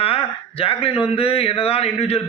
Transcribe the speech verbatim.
Jacqueline வந்து என்னதான் individual